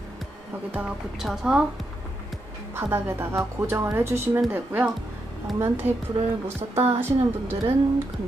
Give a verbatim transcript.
여기다가 붙여서 바닥에다가 고정을 해주시면 되고요. 양면 테이프를 못 샀다 하시는 분들은